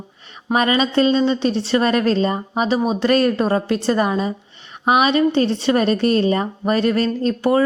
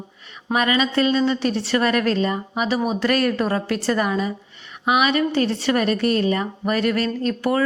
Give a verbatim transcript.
മരണത്തിൽ നിന്ന് തിരിച്ചുവരവില്ല, അത് മുദ്രയിട്ട് ഉറപ്പിച്ചതാണ്. ആരും തിരിച്ചു വരികയില്ല. വരുവിൻ, ഇപ്പോൾ